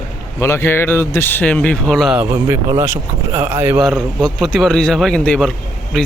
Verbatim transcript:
ভোলা খেয়াঘাটের উদ্দেশ্যে এমভি ভোলা এমভি ভোলা সব এবার প্রতিবার রিজার্ভ হয়, কিন্তু এবার